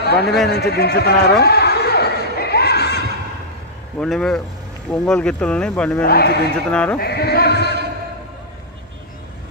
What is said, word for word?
బండి మీద నుంచి దించుతున్నారు. బండి మీద ఒంగోలు గిత్తలని బండి మీద నుంచి దించుతున్నారు.